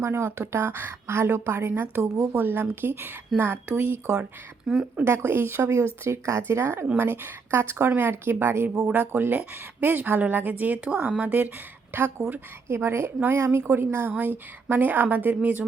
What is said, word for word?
মানে অতটা ভালো পারে না, তবুও বললাম কি না তুইই কর। দেখো এইসব স্ত্রীর কাজেরা মানে কাজকর্মে আর কি বাড়ির বউরা করলে বেশ ভালো লাগে, যেহেতু আমাদের ঠাকুর এবারে নয় আমি করি না হয় মানে আমাদের মেজ